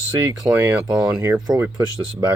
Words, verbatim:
C-clamp on here before we push this back